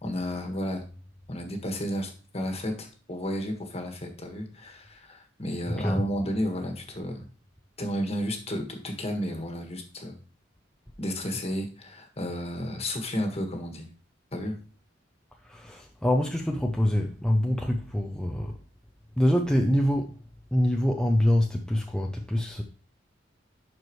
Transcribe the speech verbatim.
On a, voilà, on a dépassé l'âge pour faire la fête, pour voyager, pour faire la fête, t'as vu? Mais euh, à un Ok. moment donné, voilà, tu te, t'aimerais bien juste te, te- te calmer, voilà, juste euh, déstresser, euh, souffler un peu, comme on dit. T'as vu? Alors moi, ce que je peux te proposer, un bon truc pour... euh, Déjà, t'es niveau, niveau ambiance, t'es plus quoi? T'es plus